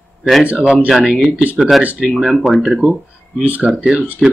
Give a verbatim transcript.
friends अब हम जानेंगे किस प्रकार स्ट्रिंग में हम पॉइंटर को यूज करते हैं उसके